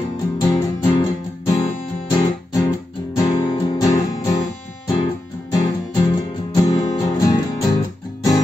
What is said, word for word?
(no speech)